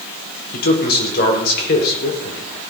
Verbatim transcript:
He took Missus Darwin's kiss with him.